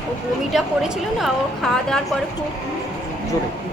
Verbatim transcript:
ও বমিটা করেছিল না, ও খাওয়া দাওয়ার পরে খুব জোরে